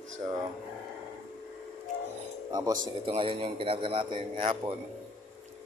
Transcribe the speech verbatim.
So, tapos ito ngayon yung kinarga natin kahapon.